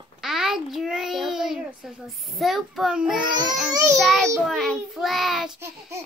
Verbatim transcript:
I dream Superman and Cyborg and Flash